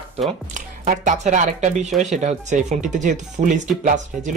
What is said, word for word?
আর তাছাড়া আরেকটা বিষয়, সেটা হচ্ছে এই ফোনটিতে যেহেতু ফুল এইচডি প্লাস